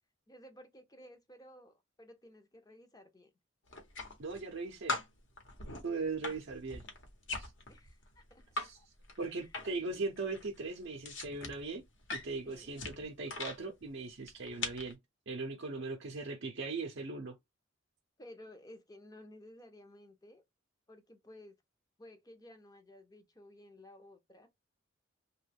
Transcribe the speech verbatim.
Yo sé por qué crees, pero, pero tienes que revisar bien. No, ya revisé. Tú debes revisar bien. Porque te digo ciento veintitrés, me dices que hay una bien. Y te digo ciento treinta y cuatro y me dices que hay una bien. El único número que se repite ahí es el uno. Pero es que no necesariamente, porque pues puede que ya no hayas dicho bien la otra.